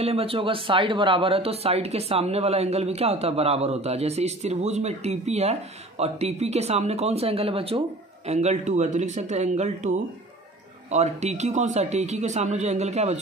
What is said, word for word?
पहले बच्चों का साइड बराबर है तो साइड के सामने वाला एंगल भी क्या होता है, बराबर होता है। जैसे इस त्रिभुज में टीपी है और टीपी के सामने कौन सा एंगल है बच्चों, एंगल टू है, तो लिख सकते हैं एंगल टू। और टीक्यू कौन सा, टीक्यू के सामने जो एंगल क्या है बच्चों,